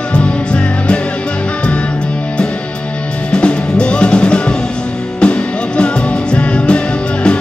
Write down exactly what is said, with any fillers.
(no speech)